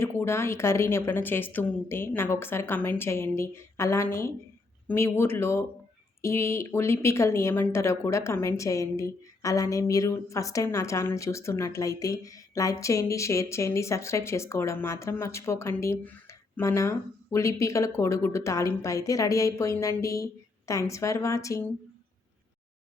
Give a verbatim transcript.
మీరు కూడా ఈ కర్రీని ఎప్పుడైనా చేస్తూ ఉంటే నాకు ఒకసారి కమెంట్ చేయండి. అలానే మీ ఊర్లో ఈ ఉల్లి పీకల్ని ఏమంటారో కూడా కమెంట్ చేయండి. అలానే మీరు ఫస్ట్ టైం నా ఛానల్ చూస్తున్నట్లయితే లైక్ చేయండి, షేర్ చేయండి, సబ్స్క్రైబ్ చేసుకోవడం మాత్రం మర్చిపోకండి. మన ఉల్లి పీకల కోడిగుడ్డు తాలింపు అయితే రెడీ అయిపోయిందండి. Thanks for watching.